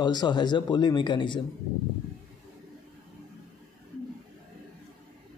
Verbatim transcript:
also has a pulley mechanism.